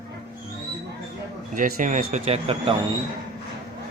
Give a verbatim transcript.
जैसे मैं इसको चेक करता हूँ